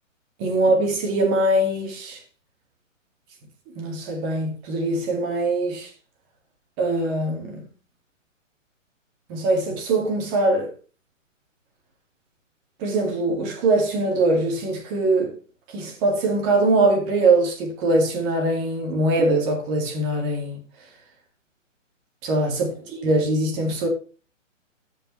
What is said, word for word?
E um hobby seria mais, não sei bem, poderia ser mais, ah, não sei, se a pessoa começar, por exemplo, os colecionadores, eu sinto que, que isso pode ser um bocado um hobby para eles, tipo colecionarem moedas ou colecionarem, sei lá, sapatilhas. Existem pessoas.